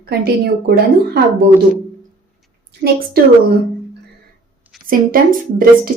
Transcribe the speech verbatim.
Continue ಕೂಡ ಆಗ್ಬಹುದು. Next symptoms breast